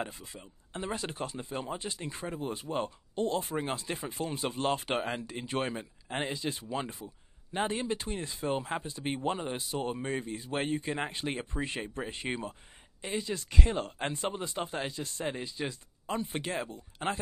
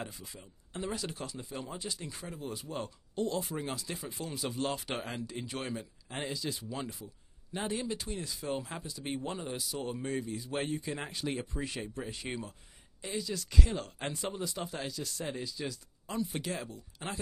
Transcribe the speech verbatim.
of the film. And the rest of the cast in the film are just incredible as well, all offering us different forms of laughter and enjoyment, and it is just wonderful. Now, The In-Betweeners film happens to be one of those sort of movies where you can actually appreciate British humour. It is just killer, and some of the stuff that is just said is just unforgettable, and I can